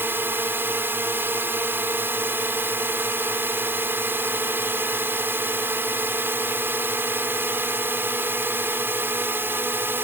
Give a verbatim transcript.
(no speech)